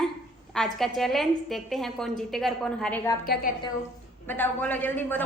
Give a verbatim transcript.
आज का चैलेंज, देखते हैं कौन जीतेगा और कौन हारेगा। आप क्या कहते हो बताओ, बोलो जल्दी बोलो।